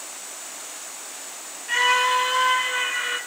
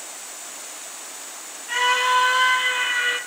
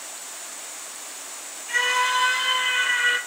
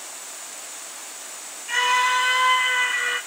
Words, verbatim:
(no speech)